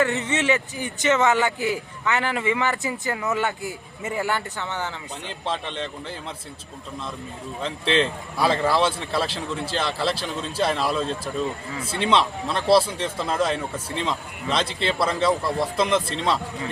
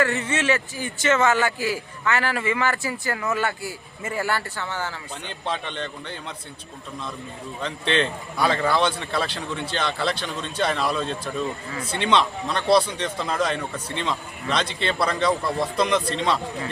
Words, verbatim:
రివ్యూలు ఇచ్చే వాళ్ళకి, ఆయనను విమర్శించే నోళ్ళకి మీరు ఎలాంటి సమాధానం ఇస్తారు? పని పాట లేకుండా విమర్శించుకుంటున్నారు మీరు అంతే. వాళ్ళకి రావాల్సిన కలెక్షన్ గురించి, ఆ కలెక్షన్ గురించి ఆయన ఆలోచించడు. సినిమా మన కోసం తీస్తున్నాడు ఆయన. ఒక సినిమా రాజకీయ పరంగా ఒక వస్తున్న సినిమా